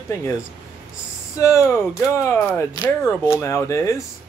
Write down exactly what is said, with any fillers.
Shipping is so god terrible nowadays.